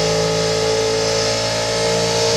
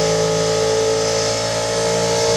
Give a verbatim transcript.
(no speech)